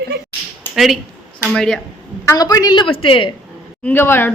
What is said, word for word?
Ready செம்ம idea. அங்கே போய் நில்லு ஃபஸ்ட்டு. இங்கே வா